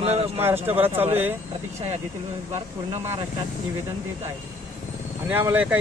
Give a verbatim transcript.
महाराष्ट्रभरात चालू आहे. प्रतीक्षा यादीतील उमेदवार पूर्ण महाराष्ट्रात निवेदन देत आहे आणि आम्हाला